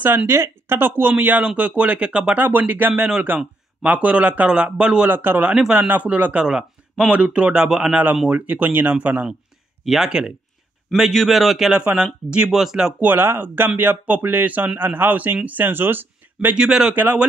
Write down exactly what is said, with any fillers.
sande kata kuwo mu yalon koy kole ke kabata bondi gambenol kan ma ko rola karola balwola karola ani fanan nafulola karola Mamadou Trodabo anala mol iko nyinam fanan yakele me jubero kele fanan jibos la kola Gambia Population and Housing Census me jubero kela